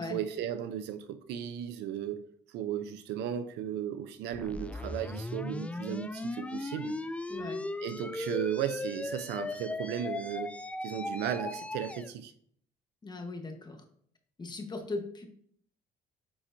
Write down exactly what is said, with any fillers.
pourrait Ouais. faire dans des entreprises, heu, pour, heu, justement qu'au final, le le travail il soit le plus abouti que possible Ouais. et donc heu, ouais, c'est ça, c'est un vrai problème, heu, qu'ils ont du mal à accepter la critique. Ah oui, d'accord. Ils supportent pu